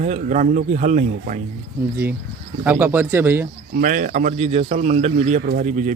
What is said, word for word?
ग्रामीणों की हल नहीं हो पाई हैं। जी, आपका परिचय भैया? मैं अमरजीत जायसवाल, मंडल मीडिया प्रभारी बीजेपी।